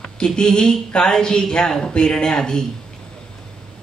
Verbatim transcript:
कितीही काळजी घ्या पेरण्याआधी.